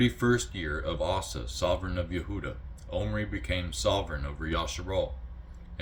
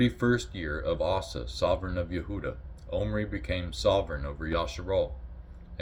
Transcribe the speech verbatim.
the first year of Asa, sovereign of Yehudah, Omri became sovereign over Yasharal.